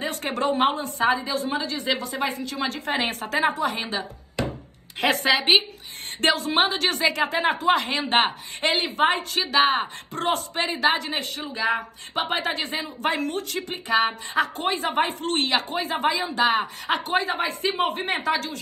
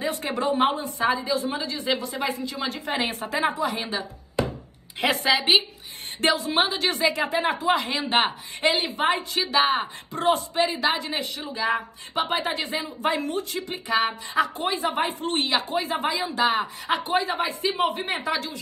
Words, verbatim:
Deus quebrou o mal lançado e Deus manda dizer, você vai sentir uma diferença até na tua renda. Recebe? Deus manda dizer que até na tua renda Ele vai te dar prosperidade neste lugar. Papai está dizendo, vai multiplicar, a coisa vai fluir, a coisa vai andar, a coisa vai se movimentar de um jeito.